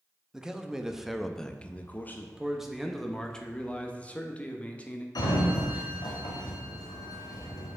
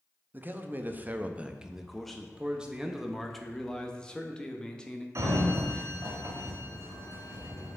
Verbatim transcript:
The Count made a faro bank in the course of. Towards the end of the march, we realized the certainty of maintaining